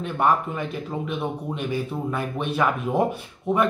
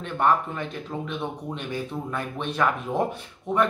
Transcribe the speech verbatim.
နဲ့မှာသွင်းလိုက်တဲ့ကလုံးတဲ့သောဂိုးနဲ့ပဲသူတို့နိုင်ပွဲရပြီးတော့ဟိုဘက်